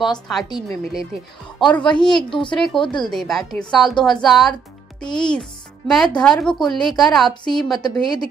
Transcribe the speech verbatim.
Boss thirteen में मिले थे और वहीं एक दूसरे को दिल दे बैठे। साल दो हज़ार तेईस में धर्म को लेकर आपसी मतभेद